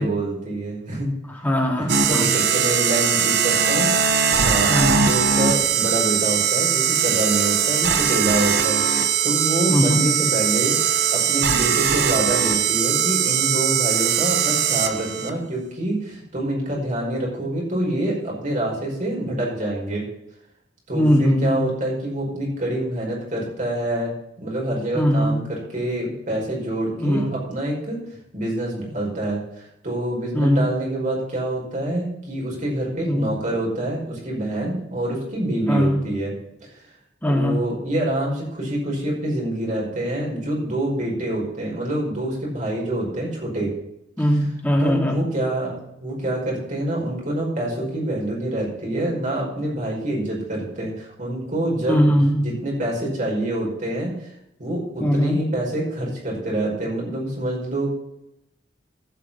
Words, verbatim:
बोलती है। हाँ तो पिक्चर में लाइन में यूज करते हैं। जो उसका बड़ा बेटा होता है जो कि सगा नहीं होता है, वो सतीला होता है, तो वो मरने से पहले अपने बेटे से वादा लेती है कि इन दो भाइयों का अपना ख्याल रखना, क्योंकि तुम इनका ध्यान नहीं रखोगे तो ये अपने रास्ते से भटक जाएंगे। तो हम्म फिर क्या हम्म होता है कि वो अपनी कड़ी मेहनत करता है, मतलब हर जगह काम हम्म करके पैसे जोड़ के हम्म अपना एक बिजनेस डालता है। तो बिजनेस हम्म डालने के बाद क्या होता है कि उसके घर पे एक हम्म, नौकर होता है, उसकी बहन और उसकी बीवी हाँ होती है। हाँ तो ये आराम से खुशी खुशी अपनी जिंदगी रहते हैं। जो दो बेटे होते हैं, मतलब दो उसके भाई जो होते हैं छोटे, हम्म, हाँ तो हाँ हाँ वो क्या वो क्या करते हैं ना, उनको ना पैसों की वैल्यू नहीं रहती है, ना अपने भाई की इज्जत करते हैं। उनको जब हम्म जितने पैसे चाहिए होते हैं वो हम्म उतने हम्म, ही पैसे खर्च करते रहते हैं, मतलब समझ लो